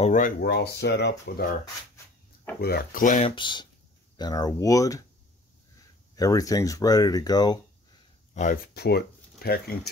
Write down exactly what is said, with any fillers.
All right, we're all set up with our with our clamps and our wood. Everything's ready to go. I've put packing tape